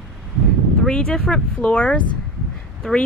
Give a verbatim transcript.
three different floors, three